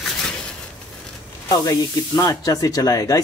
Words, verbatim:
होगा ये कितना अच्छा से चला है गाइस।